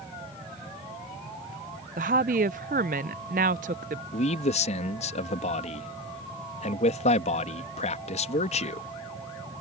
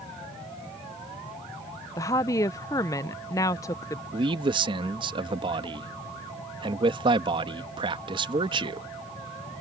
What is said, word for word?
The hobby of Hermann now took the leave the sins of the body, and with thy body practice virtue.